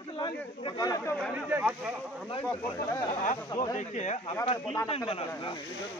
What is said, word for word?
देखिए